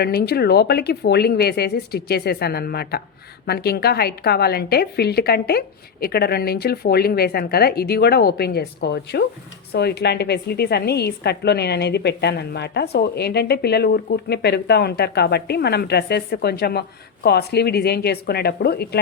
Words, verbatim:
రెండు ఇంచులు లోపలికి ఫోల్డింగ్ వేసేసి స్టిచ్ చేసేసాను అనమాట. మనకి ఇంకా హైట్ కావాలంటే ఫిల్ట్ కంటే ఇక్కడ రెండు ఇంచులు ఫోల్డింగ్ వేసాను కదా, ఇది కూడా ఓపెన్ చేసుకోవచ్చు. సో ఇట్లాంటి ఫెసిలిటీస్ అన్నీ ఈ స్కర్ట్లో నేను అనేది పెట్టాను అనమాట. సో ఏంటంటే పిల్లలు ఊరుకూరుకునే పెరుగుతూ ఉంటారు కాబట్టి మనం డ్రెస్సెస్ కొంచెం కాస్ట్లీవి డిజైన్ చేసుకునేటప్పుడు ఇట్లా